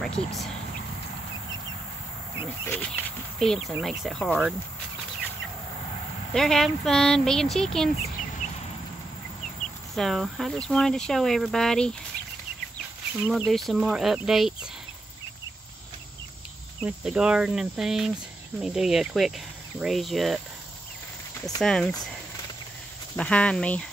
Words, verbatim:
It keeps, let me see, fencing makes it hard. They're having fun being chickens. So I just wanted to show everybody. And we'll do some more updates with the garden and things. Let me do you a quick raise you up. The sun's behind me.